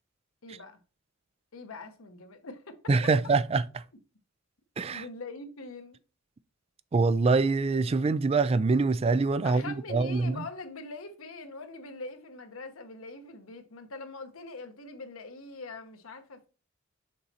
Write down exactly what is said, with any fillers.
ايه بقى؟ ايه بقى اسم الجبال؟ بنلاقيه فين؟ والله شوف انت بقى، خمني واسألي وانا هقول لك اخمن اه ولا ايه؟ لا. بقول لك بنلاقيه فين، قول لي بنلاقيه في المدرسه، بنلاقيه في البيت. ما انت لما قلت لي قلت لي بنلاقيه مش عارفه.